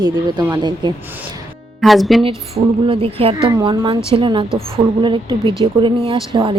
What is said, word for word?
দিয়ে দেবে তোমাদেরকে। হাজবেন্ডের ফুলগুলো দেখে আর তো মন মানছিল না, তো ফুলগুলোর একটু ভিডিও করে নিয়ে আসলো। আর